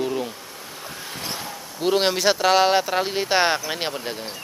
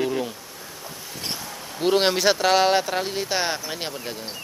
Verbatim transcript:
burung burung yang bisa tralala tralilita. Nah, ini apa dagangnya?